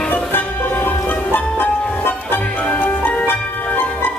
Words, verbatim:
(no speech)